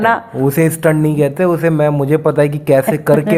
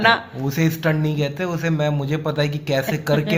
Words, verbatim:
ना, उसे स्टंट नहीं कहते, उसे मैं मुझे पता है कि कैसे करके